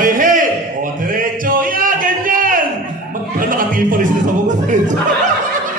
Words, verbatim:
Ehe! O, diretso! Iya, ganyan! Ba't nakatimpal isa sa mga diretso?